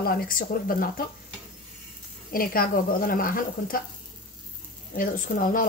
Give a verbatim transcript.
الله ميكسي قروح بدناطو إني كاغو قودنا معهن وكنت إذا أسكن الله